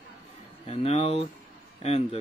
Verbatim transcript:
And now end the